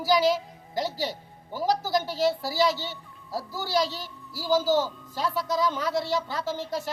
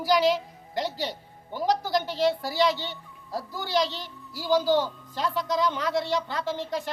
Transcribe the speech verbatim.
ಮುಂಜಾನೆ ಬೆಳಗ್ಗೆ ಒಂಬತ್ತು ಗಂಟೆಗೆ ಸರಿಯಾಗಿ ಅದ್ದೂರಿಯಾಗಿ ಈ ಒಂದು ಶಾಸಕರ ಮಾದರಿಯ ಪ್ರಾಥಮಿಕ